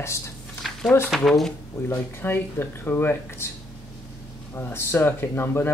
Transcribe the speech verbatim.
First of all, we locate the correct uh, circuit number. Now